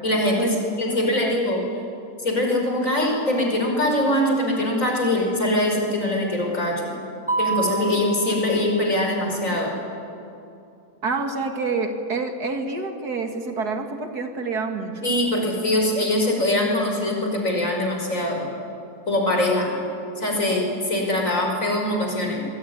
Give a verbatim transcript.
Y la gente siempre, siempre le dijo, siempre le dijo como que, ay, te metieron cacho, Juancho, te metieron cacho, y él salió a decir que no le metieron cacho. Que las cosas que ellos siempre, ellos peleaban demasiado. Ah, o sea que él, él dijo que se separaron fue porque ellos peleaban mucho. Sí, porque ellos, ellos se, eran conocidos porque peleaban demasiado, como pareja. O sea, se, se trataban feo en ocasiones.